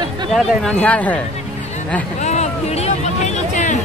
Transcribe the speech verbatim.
यार न्याय है वीडियो